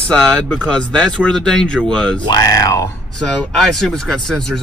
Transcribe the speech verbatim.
side because that's where the danger was. Wow. So I assume it's got sensors